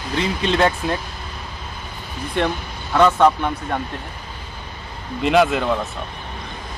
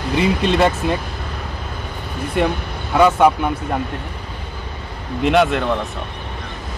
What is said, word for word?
Green किलबैक snake, जिसे हम हरा सांप नाम से जानते हैं, बिना जहर वाला सांप।